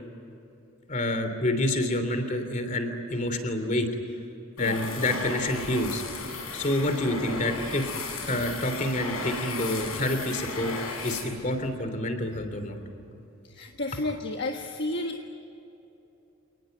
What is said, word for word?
uh, reduces your mental and emotional weight, and that connection heals. So, what do you think that if uh, talking and taking the therapy support is important for the mental health or not? Definitely, I feel